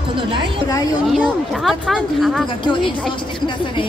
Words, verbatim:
このライオンライオンのふたつのグループが今日演奏してくださる